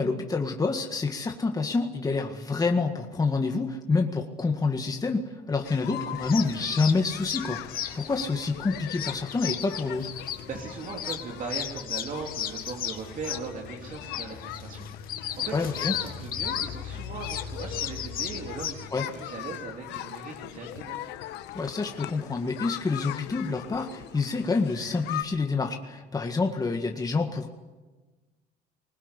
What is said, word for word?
À l'hôpital où je bosse, c'est que certains patients, ils galèrent vraiment pour prendre rendez-vous, même pour comprendre le système, alors qu'il y en a d'autres qui ont vraiment jamais ce souci, quoi. Pourquoi c'est aussi compliqué pour certains et pas pour d'autres? Bah, c'est souvent à cause de barrières comme la langue, le manque de repères, ou alors la confiance dans la personne. En fait, ouais, ok. De mieux, ils ont souvent un entourage pour les aider, ou alors ils sont ouais. plus à l'aise avec les idées directement. Ouais, ça je peux comprendre, mais est-ce que les hôpitaux, de leur part, ils essaient quand même de simplifier les démarches? Par exemple, il y a des gens pour